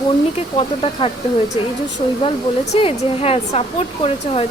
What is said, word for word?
বন্নিকে কতটা খাটতে হয়েছে। এই যে শৈবাল বলেছে যে হ্যাঁ সাপোর্ট করেছে হয়তো